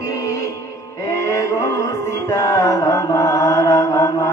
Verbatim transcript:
एगो सीता हमारा हमारा